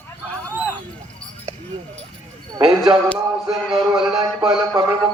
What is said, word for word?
మీర్జా గులాం హుస్సేన్ గారు వెళ్ళడానికి పైలం తమిళ